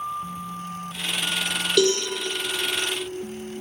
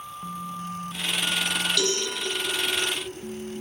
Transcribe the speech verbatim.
(no speech)